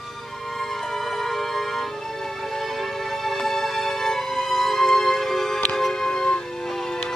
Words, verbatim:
(no speech)